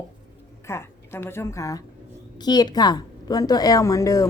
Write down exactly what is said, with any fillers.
ค่ะท่านผู้ชมค่ะขีดค่ะตัวตัว L เหมือนเดิม